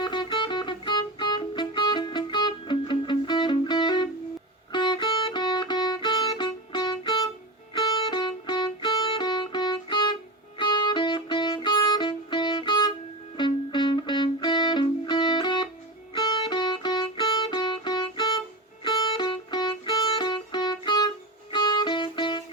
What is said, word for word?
(no speech)